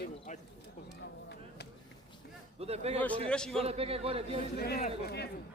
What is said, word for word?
No te pegues, no te pegues,